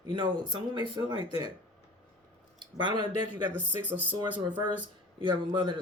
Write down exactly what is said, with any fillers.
You know, someone may feel like that. Bottom of the deck, you got the Six of Swords in reverse. You have a Mother